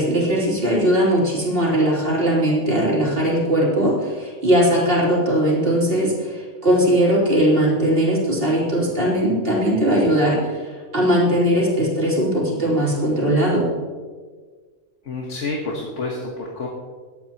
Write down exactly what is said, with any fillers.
El ejercicio ayuda muchísimo a relajar la mente, a relajar el cuerpo y a sacarlo todo. Entonces, considero que el mantener estos hábitos también, también te va a ayudar a mantener este estrés un poquito más controlado. Mm, sí, por supuesto, por